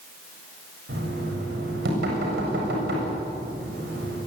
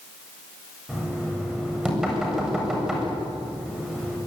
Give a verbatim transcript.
(no speech)